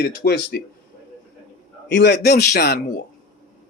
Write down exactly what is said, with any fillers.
it twisted. He let them shine more.